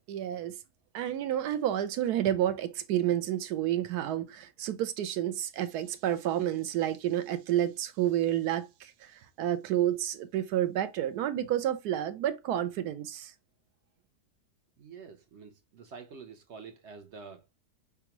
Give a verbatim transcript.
Yes. And you know, I've also read about experiments in showing how superstitions affects performance, like, you know, athletes who wear luck uh, clothes prefer better, not because of luck, but confidence. Yes, means the psychologists call it as the